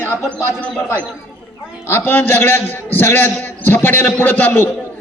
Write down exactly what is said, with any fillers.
आपण पाच number by आपण सगळ्यात सगळ्यात झपाट्याने पुढे चाललो.